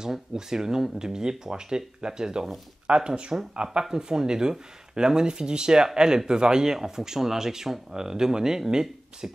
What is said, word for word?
où c'est le nombre de billets pour acheter la pièce d'or. Donc attention à ne pas confondre les deux. La monnaie fiduciaire, elle, elle peut varier en fonction de l'injection de monnaie, mais c'est